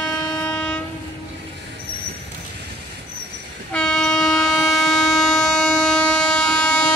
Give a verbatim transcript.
(no speech)